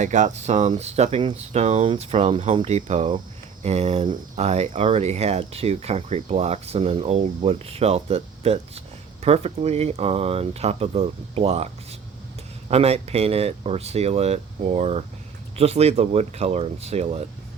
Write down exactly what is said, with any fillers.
I got some stepping stones from Home Depot, and I already had two concrete blocks and an old wood shelf that fits perfectly on top of the blocks. I might paint it or seal it, or just leave the wood color and seal it.